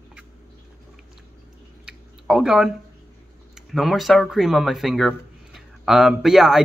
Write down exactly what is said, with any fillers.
All gone. No more sour cream on my finger. Um, but yeah, I